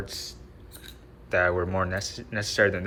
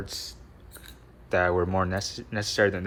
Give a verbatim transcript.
that were more necess necessary than